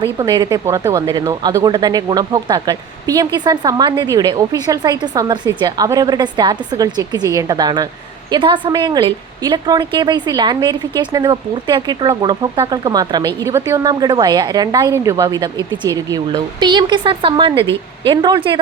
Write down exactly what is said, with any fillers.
അറിയിപ്പ് നേരത്തെ പുറത്തു വന്നിരുന്നു. അതുകൊണ്ട് തന്നെ ഗുണഭോക്താക്കൾ പി എം കിസാൻ സമ്മാൻ നിധിയുടെ ഒഫീഷ്യൽ സൈറ്റ് സന്ദർശിച്ച് അവരവരുടെ സ്റ്റാറ്റസുകൾ ചെക്ക് ചെയ്യേണ്ടതാണ്. യഥാസമയങ്ങളിൽ electronic K Y C, land verification എന്നിവ പൂർത്തിയാക്കിയിട്ടുള്ള ഗുണഭോക്താക്കൾക്ക് മാത്രമേ ഇരുപത്തിയൊന്നാം ഗഡുവായ രണ്ടായിരം രൂപ വീതം എത്തിച്ചേരുകയുള്ളൂ. P M Kisan Samman Nidhi enrol ചെയ്ത